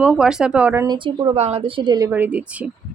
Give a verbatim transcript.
হোয়াটসঅ্যাপে অর্ডার নিচ্ছি, পুরো বাংলাদেশে ডেলিভারি দিচ্ছি।